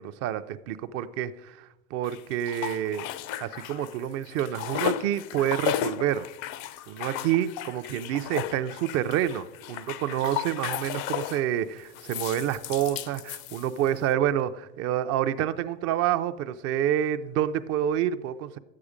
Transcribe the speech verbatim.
Bueno, Sara, te explico por qué. Porque, así como tú lo mencionas, uno aquí puede resolver. Uno aquí, como quien dice, está en su terreno. Uno conoce más o menos cómo se, se mueven las cosas. Uno puede saber, bueno, eh, ahorita no tengo un trabajo, pero sé dónde puedo ir, puedo conseguir